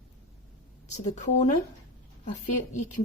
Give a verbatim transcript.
to the corner. I feel you can